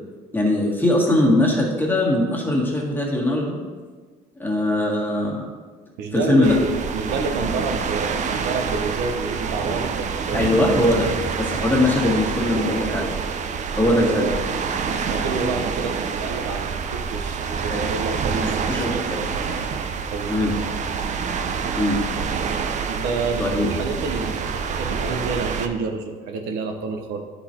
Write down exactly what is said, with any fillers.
يعني في أصلًا مشهد كده من أشهر المشاهد بتاعة ليوناردو آآ مش في ده الفيلم ده. مش ده اللي كان طالع ب طالع بإزاز وإيده تعورة كانت إزازة أيوه هو ده، بس هو ده المشهد اللي المفروض اللي باقول لك عليه، هو ده الفيلم. بس كل لقطة كده تحسها يعني مش مش زي ما هُم مختارين يعملوا كده إمم. طويلة. إمم. أنت طيب. الحاجات ال الأفلام اللي هي الAvengers والحاجات اللي هي الأبطال الخارق.